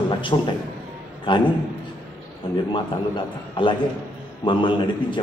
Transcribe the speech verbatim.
లక్ష ఉంటాయి, కానీ నిర్మాత అన్నదాత అలాగే మమ్మల్ని నడిపించే